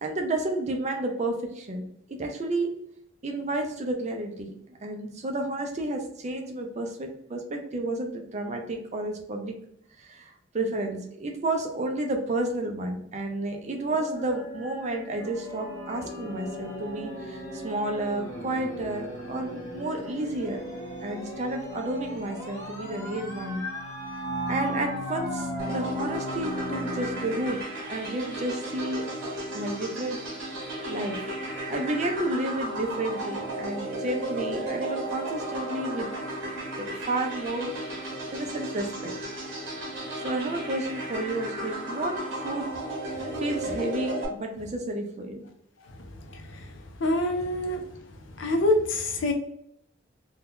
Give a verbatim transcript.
And that doesn't demand the perfection. It actually invites to the clarity. And so the honesty has changed my perspe- perspective. Wasn't a dramatic or its public preference. It was only the personal one, and it was the moment I just stopped asking myself to be smaller, quieter, or more easier, and started allowing myself to be the real one. And at once, the honesty took just the root. I didn't just see my different life. I began to live it differently and gently and even consistently with, with far more with a self-respect. So I have a question for you. Like, what truth feels heavy but necessary for you? Um, I would say